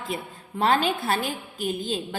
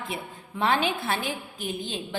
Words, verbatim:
वाक्य, माँ ने खाने के लिए